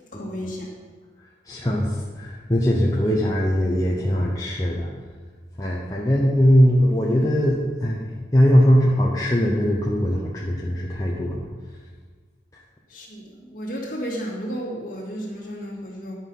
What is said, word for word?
可危险。笑死，那确实口味茶也也挺好吃的。哎，反正嗯，我觉得哎，要要说好吃的，那个中国的好吃的真的是太多了。是的，我就特别想，如果我就是什么时候能回去。